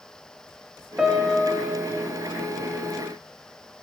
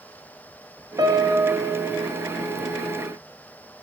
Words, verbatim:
(no speech)